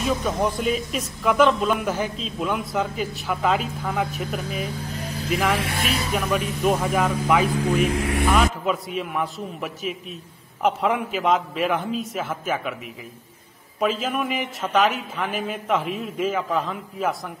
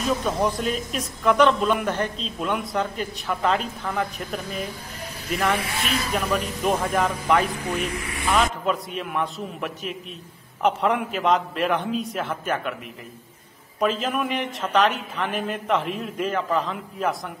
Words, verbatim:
के हौसले इस कदर बुलंद है कि बुलंदशहर के छतारी थाना क्षेत्र में दिनांक तीस जनवरी दो हज़ार बाईस को एक आठ वर्षीय मासूम बच्चे की अपहरण के बाद बेरहमी से हत्या कर दी गई। परिजनों ने छतारी थाने में तहरीर दे अपहरण की आशंका